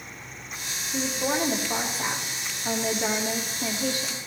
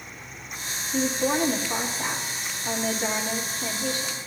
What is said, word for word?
He was born in the Far South on the Dartmouth Plantation.